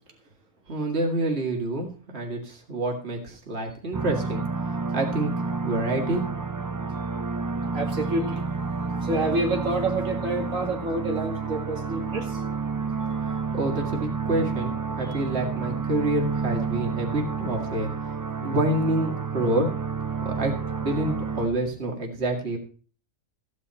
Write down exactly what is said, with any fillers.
Uh, they really do, and it's what makes life interesting. I think variety. Absolutely. So, have you ever thought about your career path and how it aligns with your personal interests? Oh, that's a big question. I feel like my career has been a bit of a winding road. Uh, I didn't always know exactly